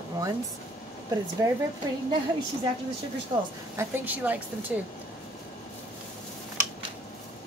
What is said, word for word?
ones. But it's very, very pretty. No, she's after the sugar skulls. I think she likes them too.